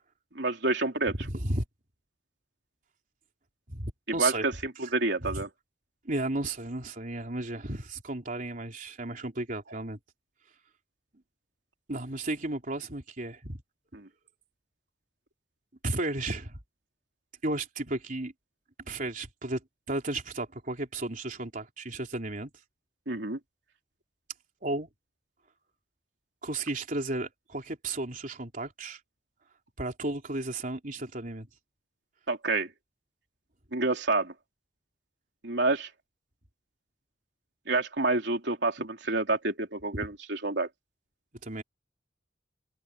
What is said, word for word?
Mas os dois são pretos. E eu acho que assim poderia, estás a ver? Yeah, não sei, não sei, yeah, mas yeah, se contarem é mais, é mais complicado, realmente. Não, mas tem aqui uma próxima que é... Hum. Preferes... Eu acho que tipo aqui... Preferes poder estar a transportar para qualquer pessoa nos teus contactos instantaneamente? Uhum. Ou... conseguires trazer qualquer pessoa nos teus contactos para a tua localização instantaneamente? Ok. Engraçado. Mas eu acho que o mais útil passa-me seria dar T P para qualquer um dos teus contactos. Eu também.